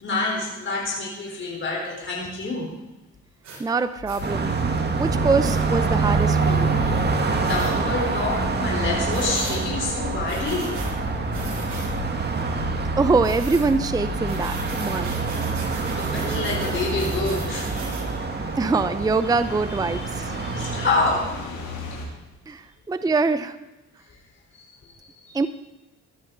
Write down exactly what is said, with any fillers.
Nice, that's make me feel better. Thank you. Not a problem. Which pose was the hardest for you? The humble dog, my legs were shaking so badly. Oh, everyone shakes in that one. I felt like a baby goat. Oh, yoga goat vibes. Stop! But you're im-